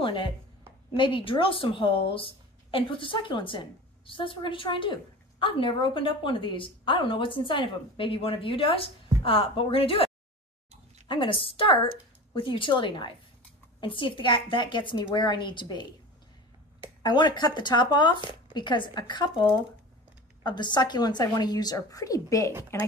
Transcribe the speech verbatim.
in it, maybe drill some holes and put the succulents in. So that's what we're going to try and do. I've never opened up one of these. I don't know what's inside of them. Maybe one of you does, uh, but we're going to do it. I'm going to start with the utility knife and see if the, that gets me where I need to be. I want to cut the top off because a couple of the succulents I want to use are pretty big, and I